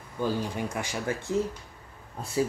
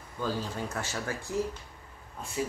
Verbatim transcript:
A bolinha vai encaixar daqui. A segunda